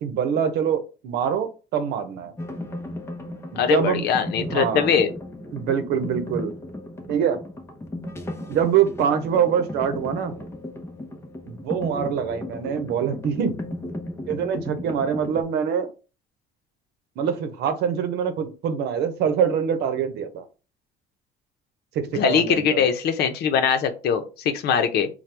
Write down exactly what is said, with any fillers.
कि बल्ला चलो मारो तब मारना है। अरे बढ़िया, नेत्र दबे। बिल्कुल बिल्कुल ठीक है। जब पांचवा ओवर स्टार्ट हुआ ना, वो मार लगाई मैंने बॉलर की, इतने छक्के मारे, मतलब मैंने मतलब हाफ सेंचुरी तो मैंने खुद खुद बनाया था, सड़सठ रन का टारगेट दिया था। गली क्रिकेट है इसलिए सेंचुरी बना सकते हो सिक्स मार के।